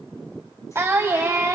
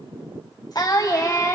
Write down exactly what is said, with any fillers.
Oh yeah.